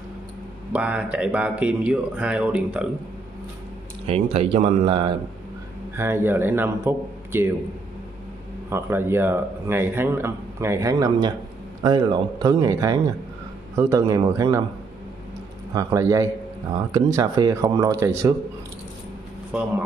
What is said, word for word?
ba chạy ba kim với hai ô điện tử. Hiển thị cho mình là hai giờ lẻ năm phút chiều, hoặc là giờ ngày tháng năm, ngày tháng năm nha. Ê lộn, thứ ngày tháng nha. Thứ tư ngày mười tháng năm. Hoặc là giây. Đó, kính sapphire không lo chày xước. Phơm mỏng.